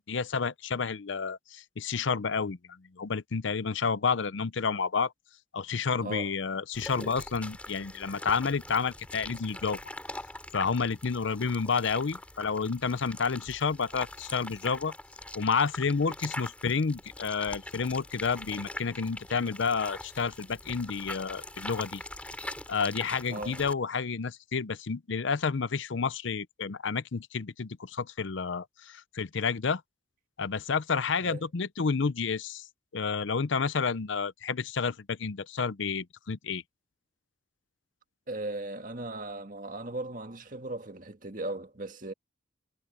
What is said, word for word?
هي شبه شبه السي شارب قوي يعني، هما الاثنين تقريبا شبه بعض لانهم طلعوا مع بعض. او سي شارب، اه. سي شارب اصلا يعني لما اتعملت اتعمل كتقليد للجافا، فهما الاثنين قريبين من بعض قوي. فلو انت مثلا متعلم سي شارب هتعرف تشتغل بالجافا. ومعاه فريم ورك اسمه سبرينج. آه الفريم ورك ده بيمكنك ان انت تعمل بقى تشتغل في الباك اند آه باللغه دي. آه دي حاجه اه. جديده وحاجه ناس كتير، بس للاسف ما فيش في مصر اماكن كتير بتدي كورسات في في التراك ده. آه بس اكتر حاجه اه. الدوت نت والنود جي اس. آه لو انت مثلا آه، تحب تشتغل في الباك اند تشتغل ب- بتقنيه ايه؟ آه، انا ما انا برضو ما عنديش خبره في الحته دي قوي، بس